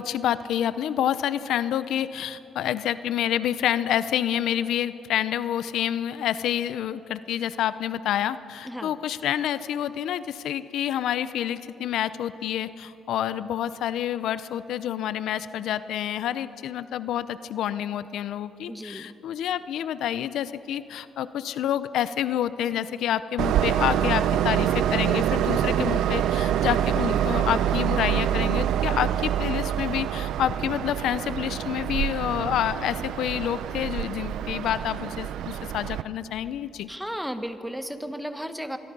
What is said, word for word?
अच्छी बात कही आपने। बहुत सारी फ्रेंडों के अ, एग्ज़ैक्टली मेरे भी फ्रेंड ऐसे ही हैं। मेरी भी एक फ्रेंड है, वो सेम ऐसे ही अ, करती है जैसा आपने बताया। तो हाँ, कुछ फ्रेंड ऐसी होती है ना जिससे कि हमारी फीलिंग्स इतनी मैच होती है और बहुत सारे वर्ड्स होते हैं जो हमारे मैच कर जाते हैं। हर एक चीज़ मतलब बहुत अच्छी बॉन्डिंग होती है हम लोगों की। जी। तो मुझे आप ये बताइए जैसे कि अ, कुछ लोग ऐसे भी होते हैं जैसे कि आपके मुँह पे आके आपकी तारीफ़ें करेंगे, फिर दूसरे के मुँह पे जाके उन अ, आपकी बुराइयाँ करेंगे। तो क्या आपकी प्लेलिस्ट में भी आपकी मतलब फ्रेंडशिप लिस्ट में भी अ, आ ऐसे कोई लोग थे जो जिनकी बात आप मुझसे मुझसे साझा करना चाहेंगी? जी। हाँ, बिल्कुल, ऐसे तो मतलब हर जगह